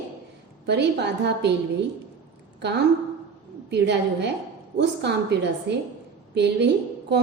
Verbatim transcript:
परे बाधा पेलवे काम पीड़ा जो है उस काम पीड़ा से पेलवे